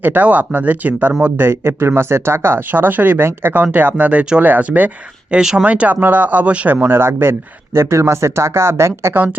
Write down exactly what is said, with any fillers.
এটাও আপনাদের চিন্তার মধ্যেই। এপ্রিল মাসের টাকা সরাসরি ব্যাংক অ্যাকাউন্টে আপনাদের চলে আসবে। এই সময়টা আপনারা অবশ্যই মনে রাখবেন। এপ্রিল মাসের টাকা ব্যাংক অ্যাকাউন্টে